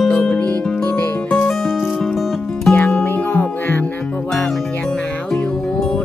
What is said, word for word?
สตรอเบอรี่พี่แดงนะยังไม่งอกงามนะเพราะว่ามันยังหนาวอยู่